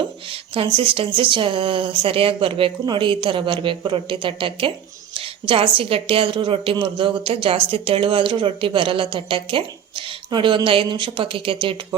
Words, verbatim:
Consistency ಚ ಸರಿಯಾಗಿ ಬರಬೇಕು ನೋಡಿ, ಈ ಥರ ಬರಬೇಕು ರೊಟ್ಟಿ ತಟ್ಟಕ್ಕೆ. ಜಾಸ್ತಿ ಗಟ್ಟಿಯಾದರೂ ರೊಟ್ಟಿ ಮುರಿದೋಗುತ್ತೆ, ಜಾಸ್ತಿ ತೆಳುವಾದರೂ ರೊಟ್ಟಿ ಬರಲ್ಲ ತಟ್ಟಕ್ಕೆ. ನೋಡಿ ಒಂದು ಐದು ನಿಮಿಷ ಪಕ್ಕಕ್ಕೆ ಎತ್ತಿ ಇಟ್ಕೊಂಡು